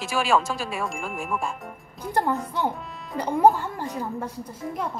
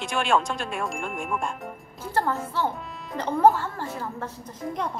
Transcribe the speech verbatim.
비주얼이 엄청 좋네요. 물론 외모가. 진짜 맛있어. 근데 엄마가 한 맛이 난다. 진짜 신기하다.